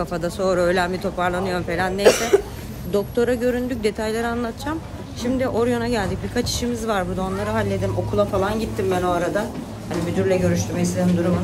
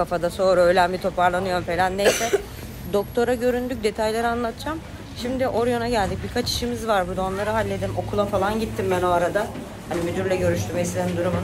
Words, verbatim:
Kafada sonra öğlen bir toparlanıyorum falan, neyse. Doktora göründük, detayları anlatacağım. Şimdi Orion'a geldik. Birkaç işimiz var burada, onları halledim. Okula falan gittim ben o arada. Hani müdürle görüştüm Esra'nın durumunu.